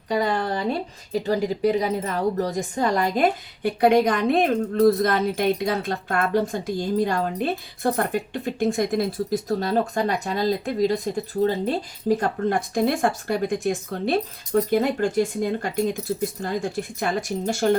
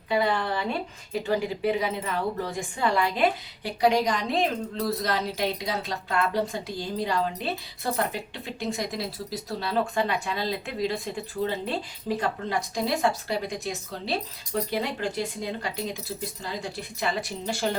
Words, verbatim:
ఎక్కడ కానీ ఎటువంటి రిపేర్ కానీ రావు బ్లౌజెస్. అలాగే ఎక్కడే కానీ లూజ్ కానీ టైట్ కానీ అట్లా ప్రాబ్లమ్స్ అంటే ఏమీ రావండి. సో పర్ఫెక్ట్ ఫిట్టింగ్స్ అయితే నేను చూపిస్తున్నాను. ఒకసారి నా ఛానల్ అయితే వీడియోస్ అయితే చూడండి, మీకు అప్పుడు నచ్చితేనే సబ్స్క్రైబ్ అయితే చేసుకోండి. ఓకేనా, ఇప్పుడు వచ్చేసి నేను కటింగ్ అయితే చూపిస్తున్నాను. ఇది వచ్చేసి చాలా చిన్న షోల్డర్